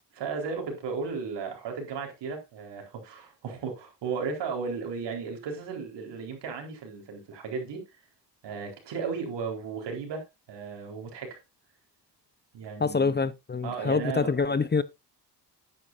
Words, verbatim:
فزي ما كنت باقول حوارات الجامعة كتيرة آآ ومقرفة وال ويعني القصص ال اللي يمكن عندي في ال في ال في الحاجات دي آآ كتيرة أوي و وغريبة آآ ومضحكة. حصل أوي يعني فعلًا، آه، يعني الحوارات بتاعة أنا الجامعة دي